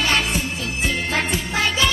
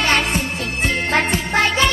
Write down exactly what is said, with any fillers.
(no speech)